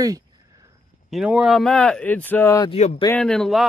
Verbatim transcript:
You know where I'm at? It's uh, the abandoned lot.